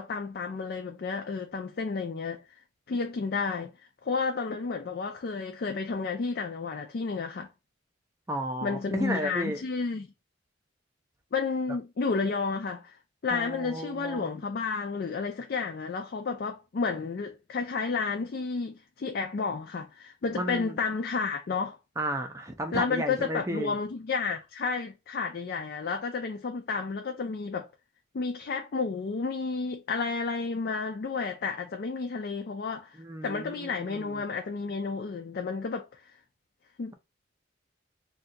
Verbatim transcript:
ตำตำมาเลยแบบเนี้ยเออตำเส้นอะไรอย่างเงี้ยพี่ก็กินได้เพราะว่าตอนนั้นเหมือนแบบว่าเคยเคยไปทำงานที่ต่างจังหวัดอะที่หนึ่งอะค่ะอ๋อมันจะเป็นมีที่ไหนอะพี่ร้านชื่อมันแบบอยู่ระยองอะค่ะอ๋ร้านมันจะชื่อว่าอหลวงพระบางหรืออะไรสักอย่างอะแล้วเขาแบบว่าเหมือนคล้ายๆร้านที่ที่แอปบอกอะค่ะมันจะมันเป็นตำถาดเนาะ อ่าตำแล้วถาดใหญ่มันก็จะๆใช่ไหมพี่แบบรวมทุกอย่างใช่ถาดใหญ่ๆอ่ะแล้วก็จะเป็นส้มตำแล้วก็จะมีแบบมีแคบหมูมีอะไรอะไรมาด้วยแต่อาจจะไม่มีทะเลเพราะว่าอืแต่มันก็มีหลายเมนูอะมันมอาจจะมีเมนูอื่นแต่มันก็แบบ